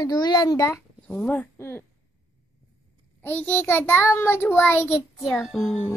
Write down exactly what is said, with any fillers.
놀란다. 정말? 응. 이게 가다 한번 좋아하겠죠. 음.